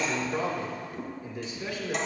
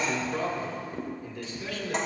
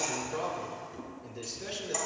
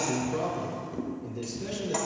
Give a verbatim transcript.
massive problem in the discussion